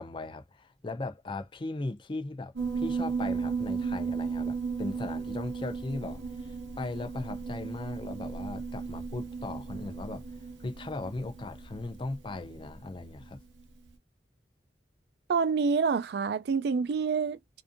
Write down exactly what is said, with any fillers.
ำไว้ครับแล้วแบบอ่าพี่มีที่ที่แบบพี่ชอบไปไหมครับในไทยอะไรเงี้ยแบบเป็นสถานที่ท่องเที่ยวที่ที่แบบไปแล้วประทับใจมากแล้วแบบว่ากลับมาพูดต่อคนอื่นว่าแบบเฮ้ยถ้าแบบว่ามีโอกาสครั้งหนึ่งต้องไปนะอะไรเงี้ยครับตอนนี้เหรอคะจริงๆพี่